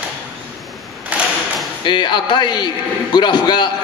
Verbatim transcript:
えー、赤いグラフが